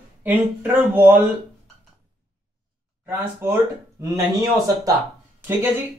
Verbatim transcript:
Interval transport नहीं हो सकता। ठीक है जी,